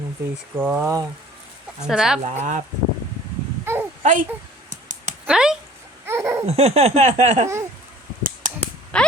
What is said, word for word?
Yung face ko. Ang sarap. Salap. Ay! Ay!